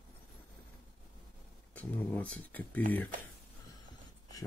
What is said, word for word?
на двадцать копеек.